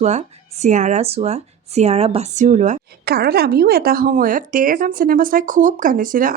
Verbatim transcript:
চোৱা, চিয়াৰা চোৱা, চিয়াৰা বাছি উলিওৱা। কাৰণ আমিও এটা সময়ত তেৰে নাম চিনেমা চাই খুব কান্দিছিলোঁ।